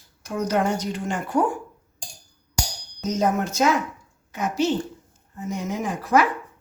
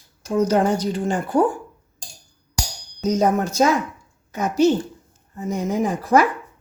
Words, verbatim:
થોડું ધાણા જીરું નાખું, લીલા મરચાં કાપી અને એને નાખવા